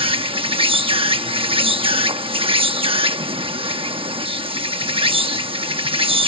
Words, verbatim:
(no speech)